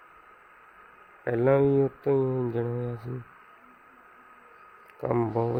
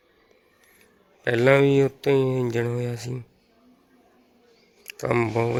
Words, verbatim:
ਪਹਿਲਾਂ ਵੀ ਉੱਤੇ ਹੀ ਇੰਜਣ ਹੋਇਆ ਸੀ। ਕੰਮ ਬਹੁਤ